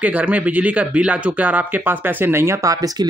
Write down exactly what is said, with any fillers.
आपके घर में बिजली का बिल आ चुका है और आपके पास पैसे नहीं है तो आप इसकी